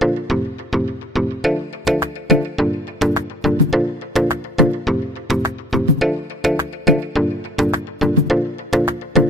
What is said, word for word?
(no speech)